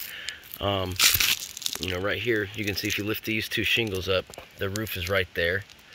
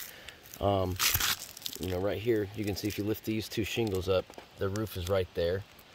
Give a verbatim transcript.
Um, you know, right here, you can see if you lift these two shingles up, the roof is right there.